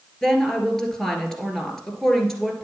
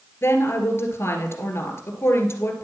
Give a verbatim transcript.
Then I will decline it or not, according to what